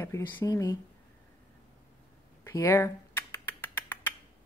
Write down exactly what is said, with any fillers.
Happy to see me. Pierre.